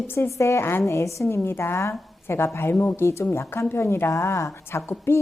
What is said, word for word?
십칠 세 안애순입니다. 제가 발목이 좀 약한 편이라 자꾸 삐